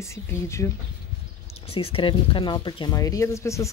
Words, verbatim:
esse vídeo, se inscreve no canal, porque a maioria das pessoas